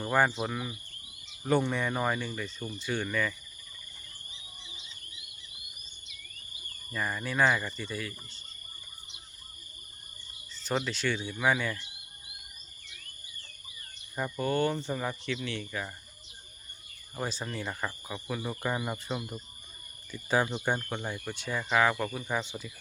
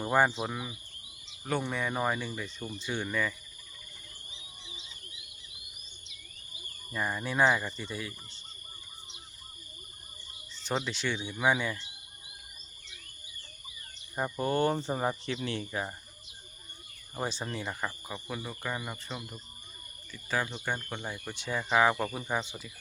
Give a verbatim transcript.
เมื่อวานฝนลงแน่น้อยหนึ่งได้ชุ่มชื้นแน่หญ้าในหน้าก็สิได้สดได้ชื้นขึ้นมาเนี่ยครับผมสำหรับคลิปนี้ก็เอาไว้ซ้ำนี้แหละครับขอบคุณทุกการรับชมทุกติดตามทุกการกดไลค์กดแชร์ครับขอบคุณครับสวัสดีครับ